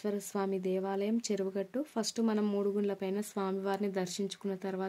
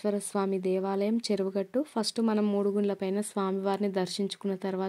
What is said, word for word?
స్వామి దేవాలయం చెరువుగట్టు. ఫస్ట్ మనం మూడుగుండ్ల పైన స్వామివారిని దర్శించుకున్న తర్వాత